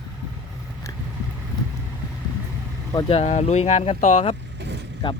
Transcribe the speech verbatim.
ก็จะลุยงานกันต่อครับกับ